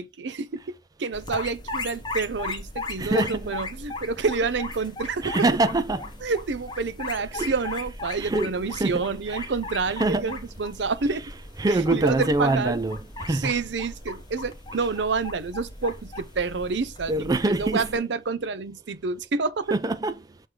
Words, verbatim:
que, que no sabía quién era el terrorista que hizo eso, pero, pero que lo iban a encontrar. Tipo película de acción, ¿no? Para ella tenía una visión, iba a encontrar al responsable. Encontrar a ese vándalo. Sí, sí, es que ese, no, no vándalo, esos pocos que terroristas. Terrorista. No voy a atentar contra la institución.